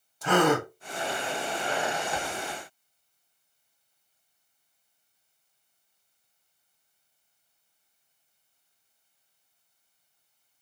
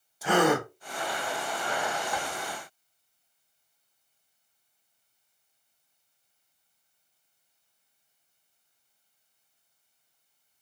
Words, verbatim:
(no speech)